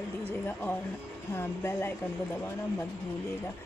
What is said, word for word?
दीजिएगा और हाँ बेल आइकन को दबाना मत भूलिएगा।